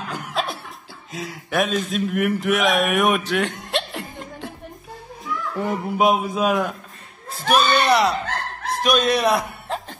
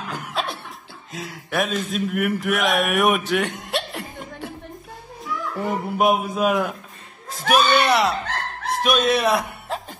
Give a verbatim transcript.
Yaani simpi mtu hela yoyote. Wewe pumbavu sana. Sitoi hela. Sitoi hela.